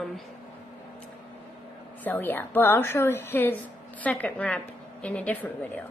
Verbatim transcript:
Um, so yeah, but I'll show his second rap in a different video.